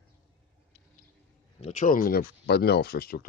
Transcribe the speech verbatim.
А че он меня поднял в шесть утра?